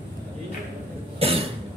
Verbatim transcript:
(no speech)